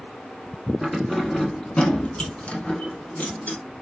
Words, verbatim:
(no speech)